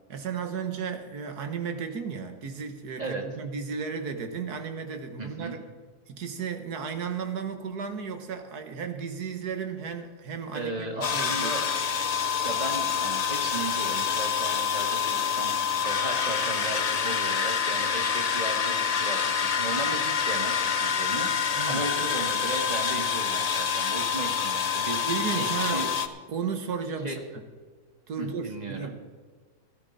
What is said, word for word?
Ya sen az önce e, anime dedin ya, dizi e, Evet. televizyon dizileri de dedin, anime de dedin. Hı Bunlar hı. ikisini aynı anlamda mı kullandın yoksa ay- hem dizi izlerim hem hem anime Ee, izlerim? aslında ya ben hani hepsini izliyorum. Özellikle hani özellikle televizyon e, her taraftan yardımcı oluyorlar. Yani destekli yardımcı var. Normalde hiç sevmem Türk dizilerini. Ama oturuyorum mesela şu anda izliyorum her taraftan. Hoşuma gidiyor. İşte bir İlginç ha. şeyi Onu soracağım şey sana. Dur hı, dur. Bir dinliyorum. dakika.